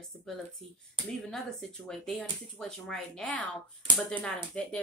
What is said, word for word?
stability. Leave another situation. They're in a situation right now, but they're not, they're